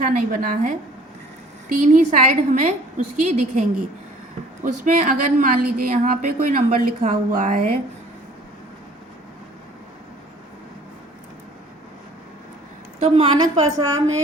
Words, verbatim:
नहीं बना है, तीन ही साइड हमें उसकी दिखेंगी। उसमें अगर मान लीजिए यहाँ पे कोई नंबर लिखा हुआ है, तो मानक भाषा में